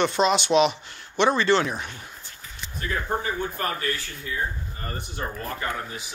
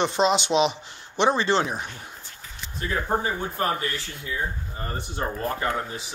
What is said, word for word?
The frost wall. What are we doing here? So you got a permanent wood foundation here. Uh, this is our walkout on this